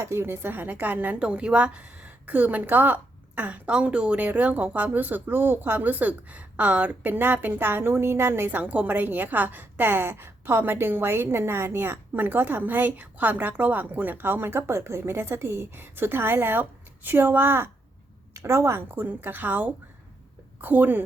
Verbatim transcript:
อาจจะอยู่ในสถานการณ์นั้นตรงที่ว่าคือมันก็อ่ะต้องดูในเรื่องของความรู้สึกลูกความรู้สึกเอ่อเป็นหน้าเป็นตานู่นนี่นั่นในสังคมอะไรอย่างเงี้ยค่ะแต่พอมาดึงไว้นานๆเนี่ยมันก็ทำให้ความรักระหว่างคุณกับเขามันก็เปิดเผยไม่ได้สักทีสุดท้ายแล้วเชื่อว่าระหว่างคุณกับเขาคุณ